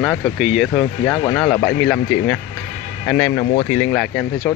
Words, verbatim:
Nó cực kỳ dễ thương, giá của nó là bảy mươi lăm triệu nha. Anh em nào mua thì liên lạc cho anh theo số